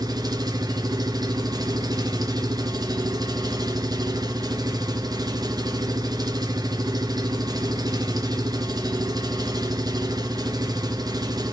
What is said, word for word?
(no speech)